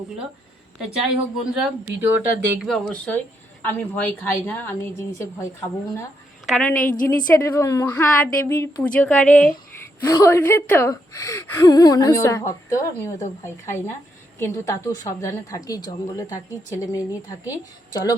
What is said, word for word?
ওগুলো তা যাই হোক বন্ধুরা, ভিডিওটা দেখবে অবশ্যই। আমি ভয় খাই না, আমি এই জিনিসে ভয় খাবও না, কারণ এই জিনিসের মহাদেবীর পুজো করে বলবে তো মনসা ভক্ত, আমি তো ভয় খাই না। কিন্তু তাতেও সাবধানে থাকি, জঙ্গলে থাকি, ছেলে মেয়ে নিয়ে থাকি। চলো